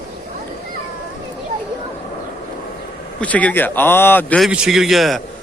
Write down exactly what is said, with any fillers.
Bu çekirge. Aa, dev bir çekirge.